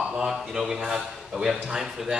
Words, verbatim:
potluck. You know, we have uh, we have time for that.